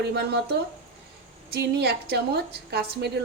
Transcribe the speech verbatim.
পরিমাণ মতো চিনি এক চামচ, কাশ্মীরি